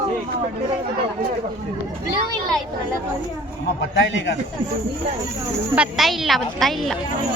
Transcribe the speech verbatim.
ಬತ್ತಾ ಇಲ್ಲ ಬತ್ತಾ ಇಲ್ಲ